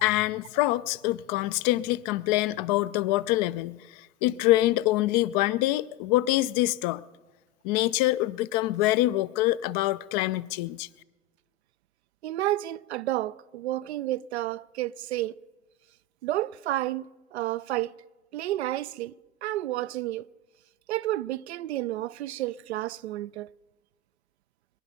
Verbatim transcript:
and frogs would constantly complain about the water level. It rained only one day. What is this drought? Nature would become very vocal about climate change. Imagine a dog walking with the kids saying, "Don't find, uh, fight, play nicely, I'm watching you." It would become the unofficial class monitor.